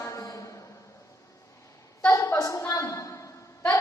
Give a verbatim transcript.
तत् पशूनां